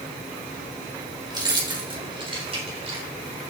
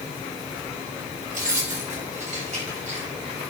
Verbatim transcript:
(no speech)